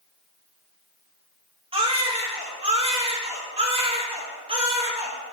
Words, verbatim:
(no speech)